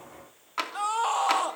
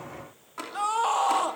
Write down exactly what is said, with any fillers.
(no speech)